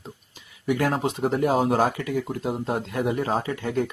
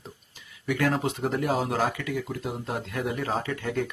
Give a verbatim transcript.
ವಿಜ್ಞಾನ ಪುಸ್ತಕದಲ್ಲಿ ಆ ಒಂದು ರಾಕೆಟ್ಗೆ ಕುರಿತಾದಂತಹ ಅಧ್ಯಾಯದಲ್ಲಿ ರಾಕೆಟ್ ಹೇಗೆ